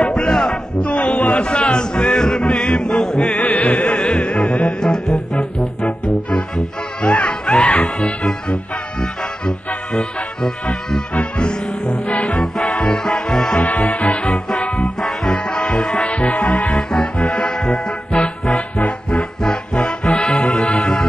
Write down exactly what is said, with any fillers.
Tú vas a ser mi mujer.